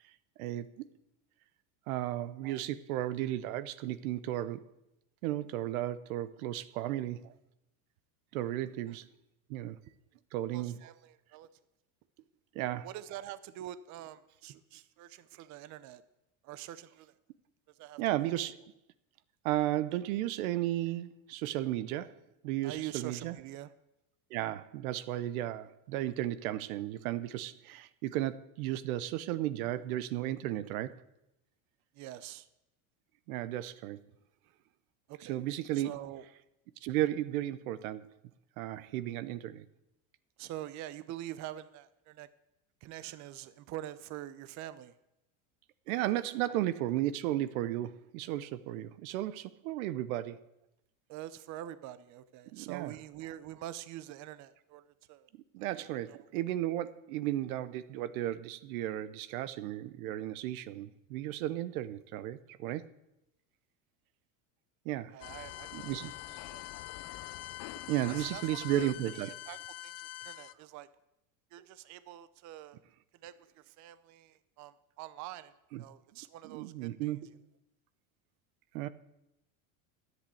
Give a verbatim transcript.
And uh, we use it for our daily lives, connecting to our, you know, to our love, to our close family, to our relatives, you know, Close calling. family and relatives. What Yeah, does that have to do with um s- searching for the internet or searching through the? What does that have to yeah. do with? Because uh, don't you use any social media? Do you I use use social social media? media. Yeah, that's why yeah, the internet comes in. You can because you cannot use the social media if there is no internet, right? Yes. Yeah, that's correct. So Okay. basically, So it's very very important uh, having an internet. so yeah, you believe having that internet connection is important for your family. Yeah, and that's not only for me. It's only for you. It's also for you. It's also for everybody. That's for everybody. Okay. So Yeah, we we we must use the internet in order to that's correct. you know. Even what even now that what they are dis- you are discussing, we are in a session. We use an internet, right? Right? Yeah. I I, I This, completely agree. yeah. That's that's Basically, one it's of very the many important. impactful things with internet is like you're just able to connect with your family um online, and you know it's one of those good things. You know. Mhm.